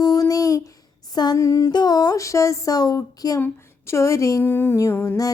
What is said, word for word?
നീ സന്തോഷ സൗഖ്യം ചൊരിഞ്ഞു